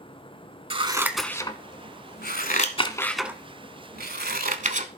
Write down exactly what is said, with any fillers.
(no speech)